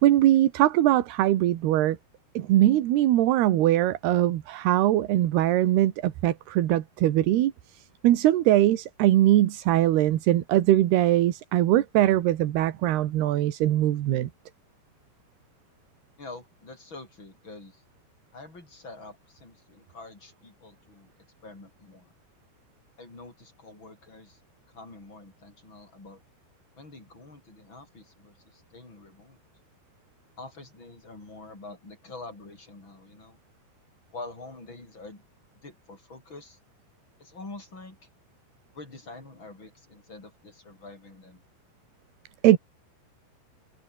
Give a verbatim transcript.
When we talk about hybrid work, it made me more aware of how environment affect productivity. And some days I need silence, and other days I work better with the background noise and movement. You know, that's so true because hybrid setup seems to encourage people to experiment more. I've noticed coworkers becoming more intentional about when they go into the office versus staying remote. Office days are more about the collaboration now, you know, while home days are deep for focus. It's almost like we're designing our weeks instead of just surviving them.